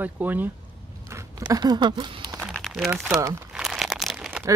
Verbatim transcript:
balcone. Ja, so.